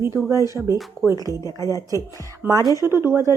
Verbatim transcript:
দুর্গা হিসাবে কোয়েলকেই দেখা যাচ্ছে। মাঝে শুধু দু হাজার